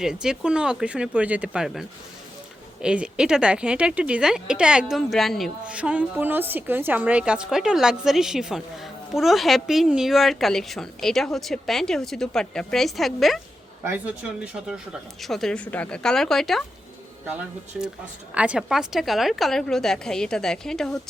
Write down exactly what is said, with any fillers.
যে কোনো অকেশনে পরে যেতে পারবেন। এই যে এটা দেখেন, এটা একটা ডিজাইন, এটা একদম ব্র্যান্ড নিউ, সম্পূর্ণ সিকোয়েন্সে আমরা এই কাজ করি। এটা লাক্সারি শিফন, পুরো হ্যাপি নিউ ইয়ার কালেকশন। এটা হচ্ছে প্যান্ট, এটা হচ্ছে দুপাট্টা। প্রাইস থাকবে, প্রাইস হচ্ছে অনলি সতেরোশো টাকা। সতেরোশো টাকা। কালার কয়টা? কালার হচ্ছে পাঁচটা। আচ্ছা পাঁচটা কালার, কালারগুলো দেখাই। এটা দেখেন, এটা হচ্ছে